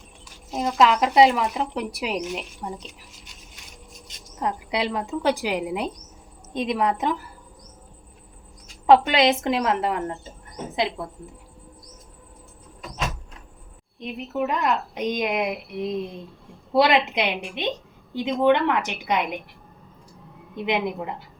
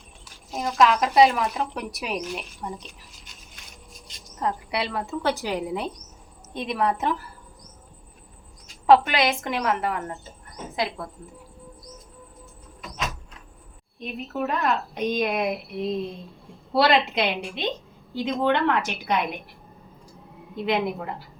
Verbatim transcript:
ఇంకా కాకరకాయలు మాత్రం కొంచెం వెళ్ళినాయి, మనకి కాకరకాయలు మాత్రం కొంచెం వెళ్ళినాయి. ఇది మాత్రం పప్పులో వేసుకునే మందం అన్నట్టు సరిపోతుంది. ఇవి కూడా ఈ కూర అరటికాయ అండి, ఇది ఇది కూడా మా చెట్టుకాయలే ఇవన్నీ కూడా.